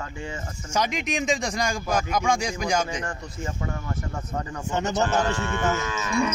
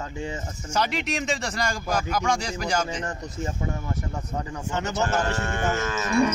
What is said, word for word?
ਸਾਡੀ ਟੀਮ ਤੇ ਵੀ ਦੱਸਣਾ ਆਪਣਾ ਦੇਸ਼ ਪੰਜਾਬ ਦੇ ਤੁਸੀਂ ਆਪਣਾ ਮਾਸ਼ਾਅੱਲਾ ਸਾਡੇ ਨਾਲ ਬਹੁਤ ਅੱਛਾ